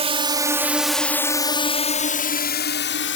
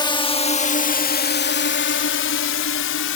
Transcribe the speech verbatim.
(no speech)